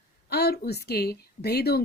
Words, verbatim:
और उसके भेदों